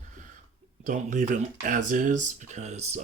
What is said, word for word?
Don't leave him as is because